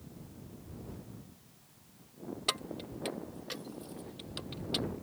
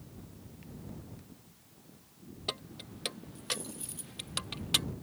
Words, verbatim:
(no speech)